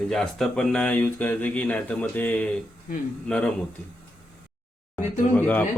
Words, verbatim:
जास्त पण नाही यूज करायचं की नाही तर मग ते नरम होतील. बघा आपण